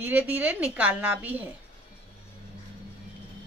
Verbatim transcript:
धीरे धीरे निकालना भी है।